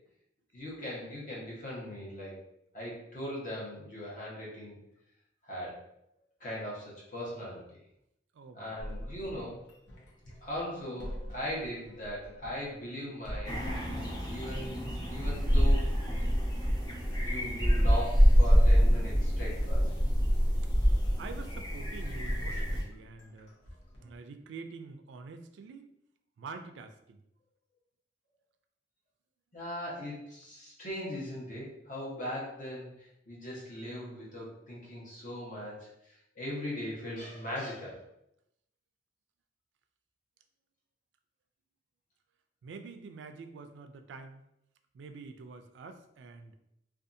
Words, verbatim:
you can you can defend me, like I told them your handwriting had kind of such personality. Oh my And God. you know also I did that. I believe mine, even even though you you laughed for ten minutes straight first. I was supporting you emotionally and uh, uh, recreating honestly, multitasking. Yeah, it's strange, isn't it? How back then we just lived without thinking so much. Every day felt magical. Maybe the magic was not the time, maybe it was us, and